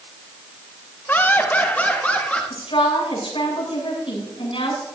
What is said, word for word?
The straw has scrambled to her feet and now